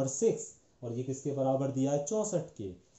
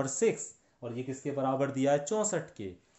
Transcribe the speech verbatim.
Six, और ये किसके बराबर दिया है, चौसठ के।